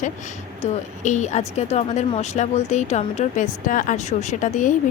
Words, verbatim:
তো এই আজকে তো আমাদের মশলা বলতে এই টমেটোর পেস্টটা আর সর্ষেটা দিয়েই